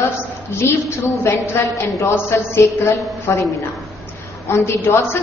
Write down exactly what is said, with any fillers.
leave through ventral and dorsal sacral foramina. On the dorsal